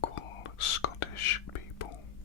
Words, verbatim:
called Scottish people.